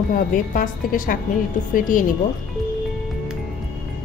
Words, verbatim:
ভাবে পাঁচ থেকে সাত মিনিট একটু ফেটিয়ে নিব।